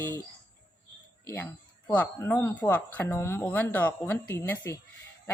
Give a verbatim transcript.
อย่างพวกนมพวกขนมโอวัลดอกโอวัลตินเนี่ยสิ